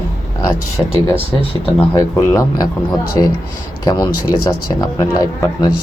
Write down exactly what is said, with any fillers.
আচ্ছা ঠিক আছে, সেটা না হয় করলাম। এখন হচ্ছে কেমন ছেলে চাচ্ছেন আপনার লাইফ পার্টনার